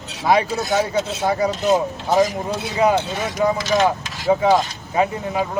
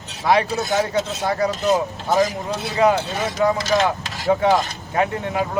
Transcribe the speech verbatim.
నాయకులు కార్యకర్తల సహకారంతో అరవై మూడు రోజులుగా నిర్విరామంగా ఈ యొక్క క్యాంటీన్ నడపడం